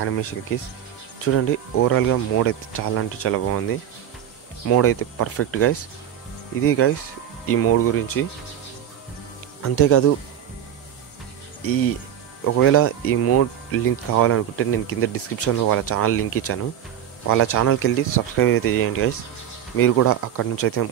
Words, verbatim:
Animation keys చూడండి. ఓవరాల్గా mode అయితే చాలా అంటే చాలా బాగుంది. మోడ్ అయితే పర్ఫెక్ట్ గైస్. ఇది గైస్ ఈ మోడ్ గురించి. అంతేకాదు ఈ ఒకవేళ ఈ మోడ్ లింక్ కావాలనుకుంటే నేను కింద డిస్క్రిప్షన్లో వాళ్ళ ఛానల్ లింక్ ఇచ్చాను. వాళ్ళ ఛానల్కి వెళ్ళి సబ్స్క్రైబ్ అయితే చేయండి గైస్. మీరు కూడా అక్కడ నుంచి అయితే